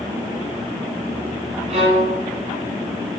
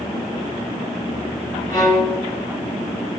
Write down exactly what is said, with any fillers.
(no speech)